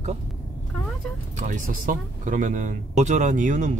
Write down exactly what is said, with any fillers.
가 있었어? 그러면은 거절한 이유는